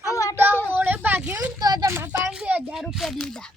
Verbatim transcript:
ઓળે ભાગ્યું તો તમારે પાંચ હજાર રૂપિયા દીધા